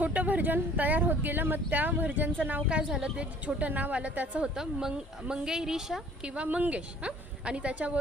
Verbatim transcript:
छोटं व्हर्जन तयार होत गेलं. मग त्या व्हर्जनचं नाव काय झालं, ते छोटं नाव आलं त्याचं होतं मंग मंगेरीशा किंवा मंगेश. हां आणि त्याच्यावर